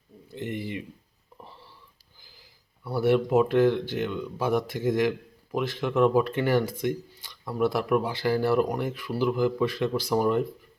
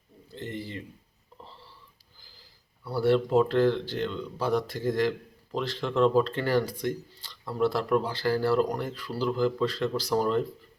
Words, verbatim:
এই আমাদের বটের যে বাজার থেকে যে পরিষ্কার করা বট কিনে আনছি, আমরা তারপর বাসায় এনে আরো অনেক সুন্দরভাবে পরিষ্কার করছে আমার ওয়াইফ।